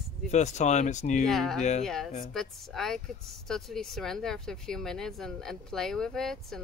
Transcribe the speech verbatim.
First time, it's new. Yeah, yeah yes, yeah. But I could totally surrender after a few minutes and, and play with it. And